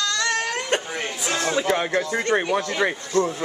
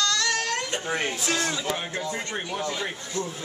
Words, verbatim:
Three. Go, go, two, three. One, two, three.